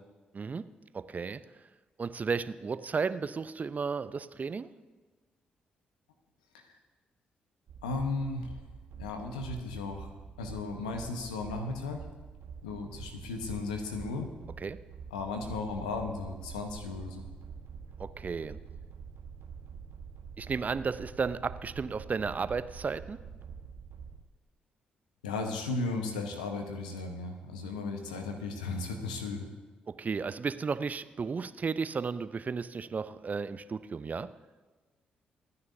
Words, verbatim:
Mhm, okay. Und zu welchen Uhrzeiten besuchst du immer das Training? Ähm, ja, unterschiedlich auch. Also meistens so am Nachmittag, so zwischen vierzehn und sechzehn Uhr, Okay, aber manchmal auch am Abend, so zwanzig Uhr oder so. okay. Ich nehme an, das ist dann abgestimmt auf deine Arbeitszeiten? Ja, also Studium slash Arbeit, würde ich sagen, ja. Also immer wenn ich Zeit habe, gehe ich dann ins Fitnessstudio. Okay, also bist du noch nicht berufstätig, sondern du befindest dich noch äh, im Studium, ja?